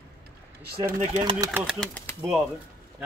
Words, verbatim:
İşlerindeki en büyük kostüm bu abi.